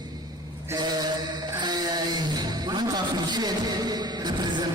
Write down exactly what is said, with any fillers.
Uh, I want to appreciate the presentation.